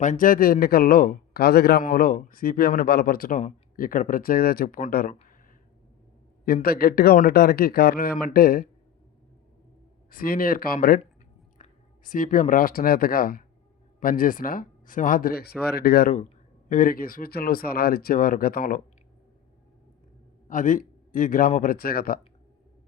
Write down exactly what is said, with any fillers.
పంచాయతీ ఎన్నికల్లో కాజగ్రామంలో సిపిఎంని బలపరచడం ఇక్కడ ప్రత్యేకత చెప్పుకుంటారు. ఇంత గట్టిగా ఉండటానికి కారణం ఏమంటే సీనియర్ కామ్రేడ్ సిపిఎం రాష్ట్ర నేతగా పనిచేసిన సింహాద్రి శివారెడ్డి గారు వీరికి సూచనలు సలహాలు ఇచ్చేవారు గతంలో. అది ఈ గ్రామ ప్రత్యేకత.